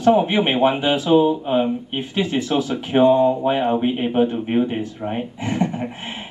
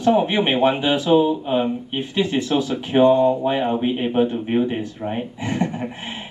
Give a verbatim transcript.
Some of you may wonder, so um, if this is so secure, why are we able to view this, right?